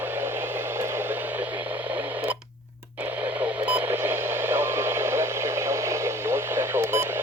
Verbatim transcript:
Mississippi, Echo, Mississippi, southeastern Webster County in north central Mississippi.